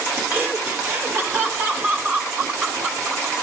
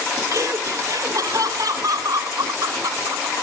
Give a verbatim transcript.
(no speech)